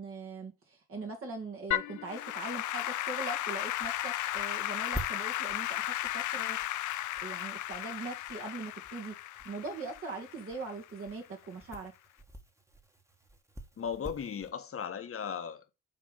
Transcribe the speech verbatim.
آآ إن مثلًا آآ كنت عايز تتعلّم حاجة في شغلك ولقيت نَفْسك آآ زمايلك سبقوك لإن أنت أخدت فترة يعني استعداد نَفْسي قبل ما تبتدي، الموضوع بيأثّر عليك إزاي وعلى التزاماتك ومشاعرك؟ الموضوع بيأثّر عليَّ